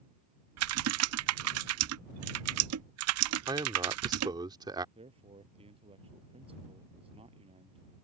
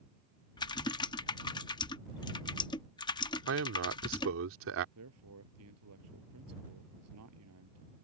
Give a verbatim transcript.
I am not disposed to act. Therefore, the intellectual principle is not united.